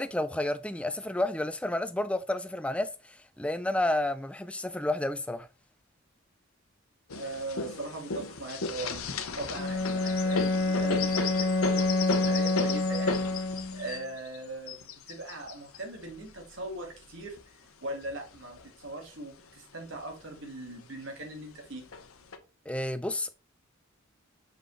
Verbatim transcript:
لك لو خيرتني اسافر لوحدي ولا اسافر مع ناس، برضه اختار اسافر مع ناس، لان انا ما بحبش اسافر لوحدي قوي الصراحه. آه، الصراحة متفق معاك. طبعا حاجة كويسة يعني. آه، بتبقى مهتم بإن أنت تصور كتير ولا لأ ما بتتصورش وبتستمتع أكتر بال- بالمكان اللي أنت فيه؟ إيه بص،